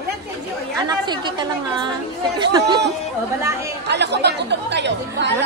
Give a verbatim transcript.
Anak, sige ka lang ha. Oh, balae. Kala ko ba kutob kayo?